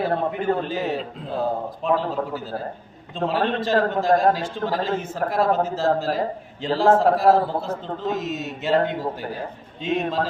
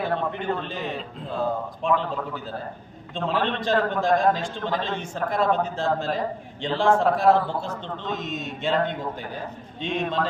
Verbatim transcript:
ನಮ್ಮ ಪಿಡಿಗೋದಲ್ಲಿ ಸ್ಪಾಟ್ ಬರ್ಕೊಟ್ಟಿದ್ದಾರೆ. ಇದು ಮನೆಗಳ ವಿಚಾರಕ್ಕೆ ಬಂದಾಗ ನೆಕ್ಸ್ಟ್ ಮನೆಗಳು ಈ ಸರ್ಕಾರ ಬಂದಿದ್ದಾದ್ಮೇಲೆ ಎಲ್ಲ ಸರ್ಕಾರದ ಬೊಕ್ಕಸ್ ದುಡ್ಡು ಈ ಗ್ಯಾರಂಟಿಗೆ ಹೋಗ್ತಾ ಇದೆ. ಈ ಮೊನ್ನೆ